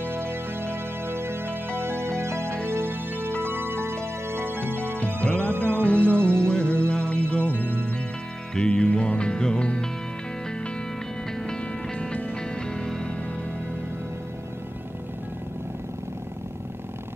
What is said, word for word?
Well, I don't know where I'm going. Do you want to go?